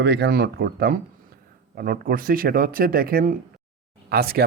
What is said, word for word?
তবে এখানে নোট করতাম নোট করছি সেটা হচ্ছে দেখেন আজকে